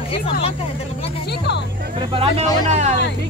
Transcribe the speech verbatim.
Esa blanca es de la blanca. Chico. Prepárame una de